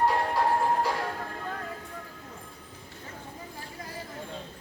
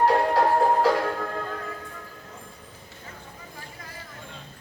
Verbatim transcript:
(no speech)